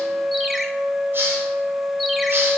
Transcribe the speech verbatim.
(no speech)